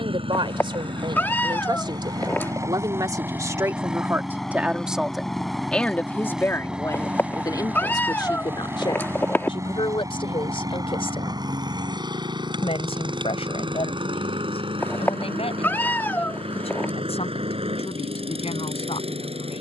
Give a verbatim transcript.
Goodbye to Sir Lane and entrusting to him loving messages straight from her heart to Adam Salton, and of his bearing when, with an impulse which she could not check, she put her lips to his and kissed him. Men seemed fresher and better for these, and when they met in the afternoon, each one had something to contribute to the general stock of information.